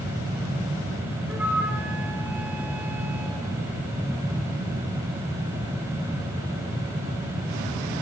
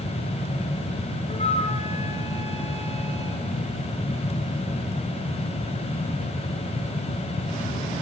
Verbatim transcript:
(no speech)